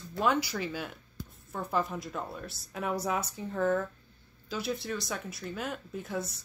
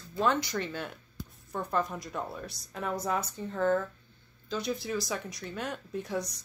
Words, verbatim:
one treatment for five hundred dollars. And I was asking her, don't you have to do a second treatment? Because